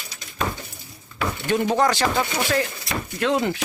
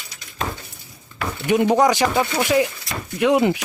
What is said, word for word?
Jun Bukar, shout out po si Jun.